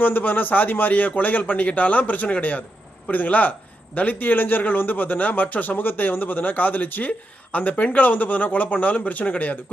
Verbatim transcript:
வந்து பார்த்தீங்கன்னா சாதி மாறிய கொலைகள் பண்ணிக்கிட்டாலாம் பிரச்சனை கிடையாது, புரியுதுங்களா? தலித் இளைஞர்கள் வந்து பார்த்தீங்கன்னா மற்ற சமூகத்தை வந்து பார்த்தீங்கன்னா காதலிச்சு அந்த பெண்களை வந்து பார்த்தீங்கன்னா கொலை பண்ணாலும் பிரச்சனை கிடையாது.